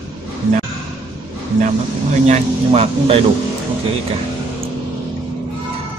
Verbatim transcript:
Nam Nam nó cũng hơi nhanh nhưng mà cũng đầy đủ, không thiếu gì cả.